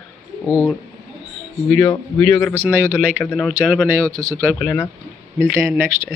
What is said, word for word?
और video video अगर पसंद आई हो तो लाइक कर देना और चैनल पर नए हो तो सब्सक्राइब कर लेना। मिलते हैं नेक्स्ट